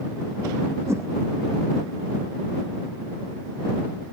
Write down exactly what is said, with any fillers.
(no speech)